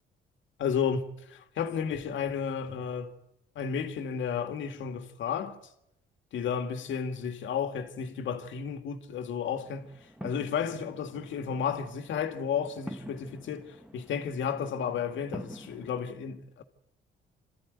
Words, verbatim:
Also, ich habe nämlich eine, äh, ein Mädchen in der Uni schon gefragt, die da ein bisschen sich auch jetzt nicht übertrieben gut also auskennt. Also ich weiß nicht, ob das wirklich Informatik-Sicherheit, worauf sie sich spezifiziert. Ich denke, sie hat das aber, aber erwähnt, dass es, glaube ich, in,